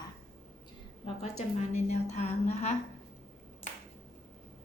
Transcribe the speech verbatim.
เราก็จะมาในแนวทางนะคะ